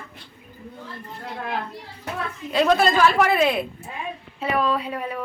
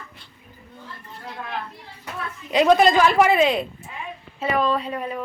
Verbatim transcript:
এই বোতলে জল পড়ে রে। Hello hello hello